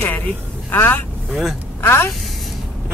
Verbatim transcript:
kẻ đi. À? Ừ. À?